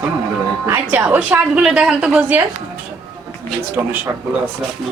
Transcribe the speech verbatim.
আচ্ছা ওই শার্টগুলো দেখান তো গজিয়ার স্টোনের শার্টগুলো আছে আপনার